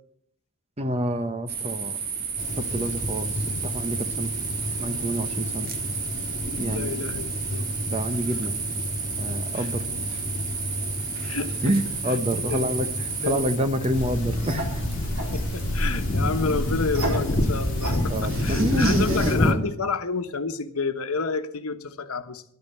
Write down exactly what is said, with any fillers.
أنا يا اسطى خدت بالي خالص. الصراحة عندي كام سنة؟ عندي ثمانية وعشرين سنة لا يعني. اله بقى عندي جبنة. آه، قدر. قدر طلع لك، طلع لك دم كريم وقدر. يا عم ربنا يرزقك ان شاء الله. يا رب. انا هشوف لك، انا عندي فرح يوم الخميس الجاي ده، ايه رايك تيجي وتشوف لك عروسه؟